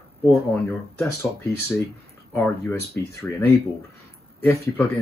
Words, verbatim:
or on your desktop P C are U S B three enabled. If you plug it